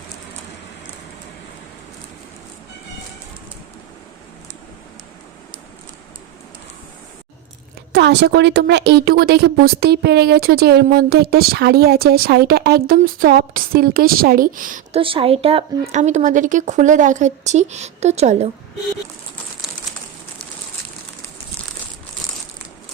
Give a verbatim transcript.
তো আশা করি তোমরা এইটুকু দেখে বুঝতেই পেরে গেছো যে এর মধ্যে একটা শাড়ি আছে। শাড়িটা একদম সফট সিল্কের শাড়ি। তো শাড়িটা আমি তোমাদেরকে খুলে দেখাচ্ছি, তো চলো।